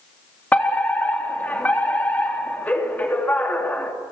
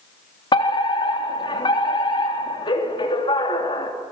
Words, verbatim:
This is a fire alarm.